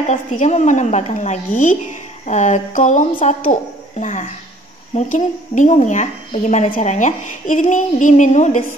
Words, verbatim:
Kelas tiga mau menambahkan lagi uh, kolom satu. Nah, mungkin bingung ya bagaimana caranya. Ini di menu desain